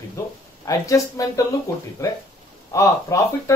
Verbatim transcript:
adjustment ಅಲ್ಲೂ ಕೊಟ್ಟಿದ್ರೆ ಆ ಪ್ರಾಫಿಟ್